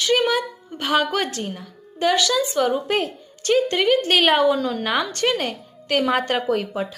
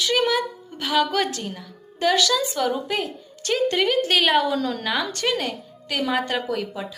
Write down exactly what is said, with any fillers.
શ્રીમદ ભાગવતજીના દર્શન સ્વરૂપે જે ત્રિવિધ લીલાઓનું નામ છે ને તે માત્ર કોઈ પઠન